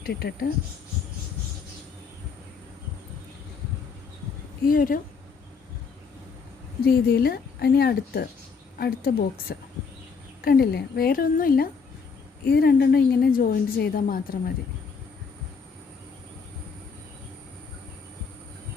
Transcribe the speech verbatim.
ഇട്ടിട്ട് ഈ ഒരു രീതിയിൽ ഇനി അടുത്ത് അടുത്ത ബോക്സ് കണ്ടില്ലേ, വേറെ ഒന്നുമില്ല, ഈ രണ്ടെണ്ണം ഇങ്ങനെ ജോയിൻറ്റ് ചെയ്താൽ മാത്രം മതി.